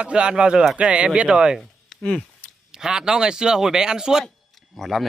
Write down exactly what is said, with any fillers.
Chưa ăn bao giờ à? Cái này em biết rồi. Ừ. Hạt đó ngày xưa hồi bé ăn suốt. Ngọt lắm này.